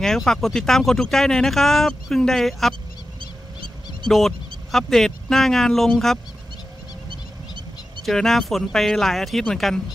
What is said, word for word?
ไงก็ฝากกดติดตามกดถูกใจหน่อยนะครับเพิ่งได้อัปโดดอัปเดตหน้างานลงครับเจอหน้าฝนไปหลายอาทิตย์เหมือนกัน